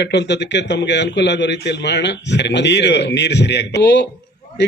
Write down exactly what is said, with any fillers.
ಕಟ್ಟುವಂಥದ್ದಕ್ಕೆ ತಮಗೆ ಅನುಕೂಲ ಆಗೋ ರೀತಿಯಲ್ಲಿ ಮಾಡೋಣ. ನೀರು ನೀರು ಸರಿಯಾಗಿ